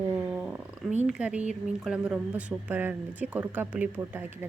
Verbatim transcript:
மீன் கறி மீன் குழம்பு ரொம்ப சூப்பராக இருந்துச்சு. கொறுக்கா புளி போட்டு ஆக்கினது